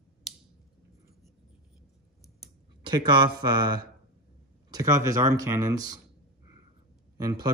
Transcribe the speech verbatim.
take off, uh, take off his arm cannons and plug